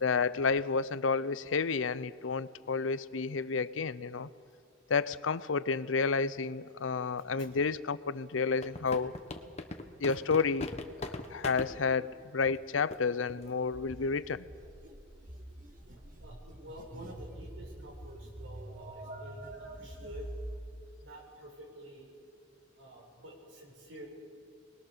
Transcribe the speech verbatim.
that life wasn't always heavy and it won't always be heavy again, you know. That's comfort in realizing, uh, I mean, there is comfort in realizing how your story has had bright chapters and more will be written. Uh, well, one of the deepest comforts, though, uh, is being understood, not perfectly, uh, but sincerely.